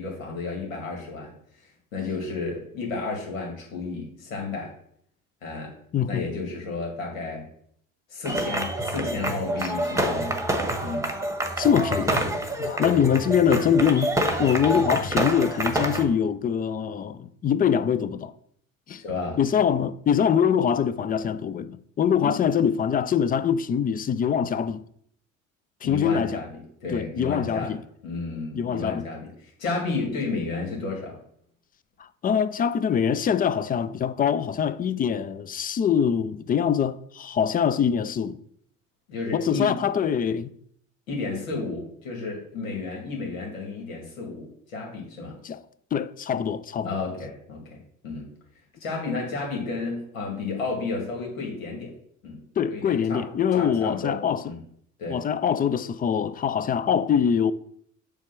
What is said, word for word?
一个房子要一百二十万，那就是一百二十万除以三百，呃，那也就是说大概四千四千澳币。嗯，这么便宜？那你们这边的真不用，我温哥华便宜的可能将近有个一倍两倍都不到，是吧？你知道我们你知道我们温哥华这里房价现在多贵吗？温哥华现在这里房价基本上一平米是一万加币，平均来讲，对，一万加币，嗯，一万加币。加币对美元是多少？呃，加币对美元现在好像比较高，好像一点四五的样子，好像是一点四五。我只知道它对一点四五，就是美元一美元等于一点四五加币是吗？加对，差不多，差不多。OK OK， 嗯，加币呢？加币跟啊、呃、比澳币要稍微贵一点点，嗯，对，贵一点点，因为我在澳洲，我在澳洲的时候，它好像澳币